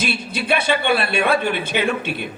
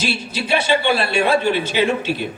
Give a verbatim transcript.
জিজ্ঞাসা করলেন লিরাজুলিন, সেই লোকটিকে।